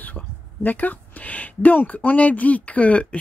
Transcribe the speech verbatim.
soi. D'accord? Donc, on a dit que